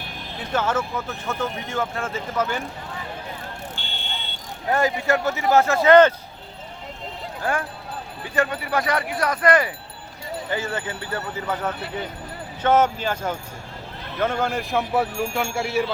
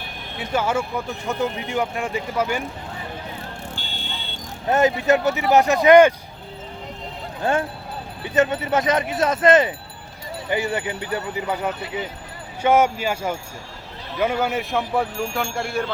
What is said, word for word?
কিন্তু আরও কত শত ভিডিও আপনারা দেখতে পাবেন। এই বিচারপতির বাসা শেষ? হ্যাঁ, বিচারপতির বাসা আর কিছু আছে? এই দেখেন বিচারপতির বাসা থেকে সব নিয়ে আসা হচ্ছে, জনগণের সম্পদ লুণ্ঠনকারীদের